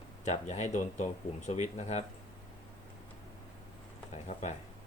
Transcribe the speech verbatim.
จับอย่าให้โดนตัวปุ่มสวิตช์นะครับใส่เข้าไป